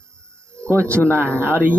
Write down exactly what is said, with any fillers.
को चुना है और